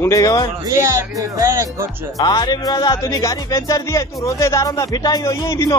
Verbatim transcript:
ઊંડે ગવાન? Very good sir. अरे brother Tuni गाड़ी पंचर दी है, तू रोजे दारंदा फिटाई हो यही दिनो।